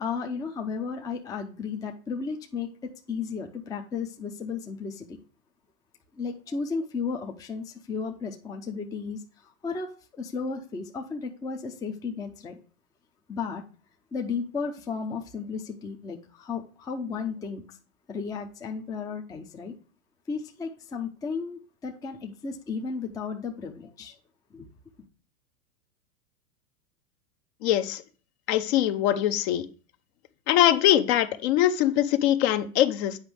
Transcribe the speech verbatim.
Uh, you know, however, I agree that privilege makes it easier to practice visible simplicity, like choosing fewer options, fewer responsibilities, or a, f- a slower phase often requires a safety nets, right? But the deeper form of simplicity, like how, how one thinks, reacts, and prioritizes, right, feels like something that can exist even without the privilege. Yes, I see what you say. And I agree that inner simplicity can exist